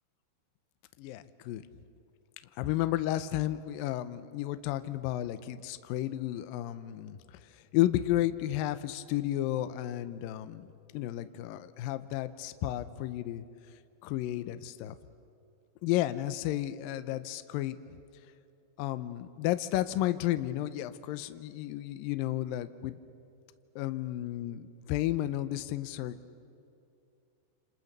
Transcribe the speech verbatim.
Yeah, good. I remember last time we, um, you were talking about like it's great to um, it would be great to have a studio and um, you know like uh, have that spot for you to create and stuff. Yeah, and I say uh, that's great. Um, that's that's my dream. You know, yeah, of course. You, you, you know, like with um, fame and all these things are